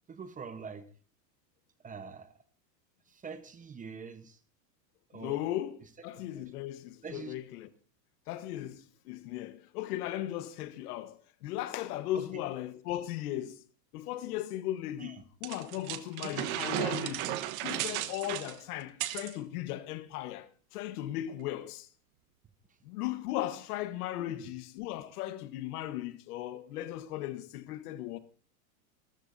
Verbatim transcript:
people from like uh thirty years or No, it's thirty years is very is let's use very clear. thirty years is, is near. Okay, now let me just help you out. The last set are those who okay. are like forty years. The forty year single lady Mm. who has not gotten married at all age. They spend all their time trying to build their empire, trying to make wealth. Look who has tried marriages, who have tried to be married, or let's just call them the separated one.